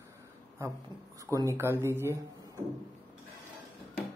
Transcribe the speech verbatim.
आप उसको निकाल दीजिए।